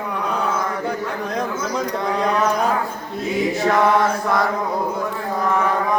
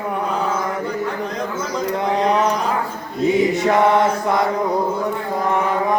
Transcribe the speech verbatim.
ईशा सर्व